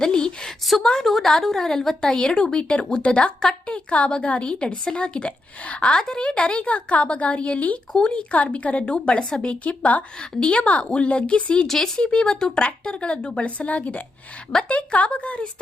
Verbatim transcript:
ದಲ್ಲಿ ಸುಮಾರು ನಾನೂರ ನಲವತ್ತ ಎರಡು ಮೀಟರ್ ಉದ್ದದ ಕಟ್ಟೆ ಕಾಮಗಾರಿ ನಡೆಸಲಾಗಿದೆ. ಆದರೆ ನರೇಗಾ ಕಾಮಗಾರಿಯಲ್ಲಿ ಕೂಲಿ ಕಾರ್ಮಿಕರನ್ನು ಬಳಸಬೇಕೆಂಬ ನಿಯಮ ಉಲ್ಲಂಘಿಸಿ ಜೆಸಿಬಿ ಮತ್ತು ಟ್ರ್ಯಾಕ್ಟರ್ಗಳನ್ನು ಬಳಸಲಾಗಿದೆ. ಮತ್ತೆ ಕಾಮಗಾರಿ